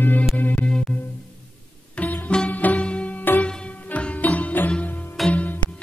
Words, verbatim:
(no speech)